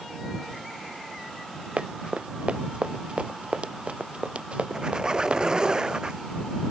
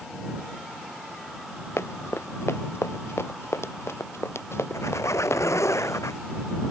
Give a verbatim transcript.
(no speech)